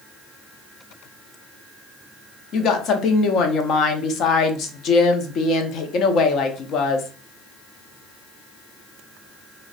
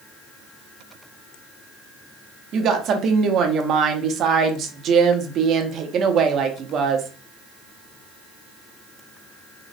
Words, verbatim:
You got something new on your mind besides Jim's being taken away like he was.